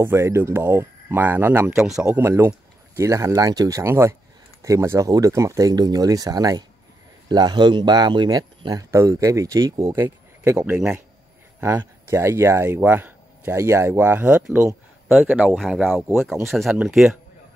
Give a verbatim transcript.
bảo vệ đường bộ mà nó nằm trong sổ của mình luôn, chỉ là hành lang trừ sẵn thôi, thì mình sở hữu được cái mặt tiền đường nhựa liên xã này là hơn ba mươi mét nè, từ cái vị trí của cái cái cột điện này ha, trải dài qua trải dài qua hết luôn tới cái đầu hàng rào của cái cổng xanh xanh bên kia.